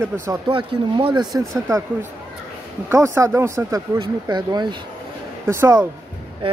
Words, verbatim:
Pessoal, tô aqui no Moda Center Santa Cruz, no calçadão Santa Cruz, mil perdões. Pessoal,